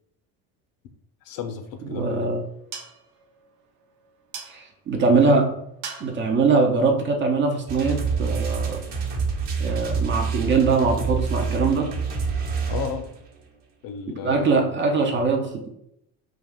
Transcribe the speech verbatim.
حاسها مزفلطة كده والّا إيه؟ و بتعملها بتعملها جرّبت كده تعملها في صينية آآ مع بتنجان بقى، مع بطاطس، مع الكلام ده؟ آه، آه. ال أكلة أكلة شعبية